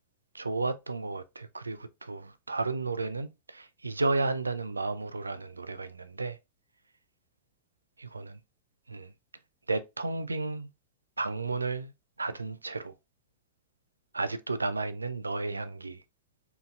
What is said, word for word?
좋았던 것 같아요. 그리고 또 다른 노래는 잊어야 한다는 마음으로라는 노래가 있는데 이거는 음, 내 텅 빈 방문을 닫은 채로 아직도 남아있는 너의 향기